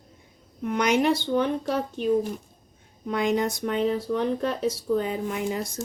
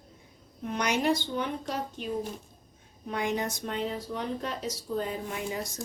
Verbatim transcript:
minus one का cube minus minus one का square minus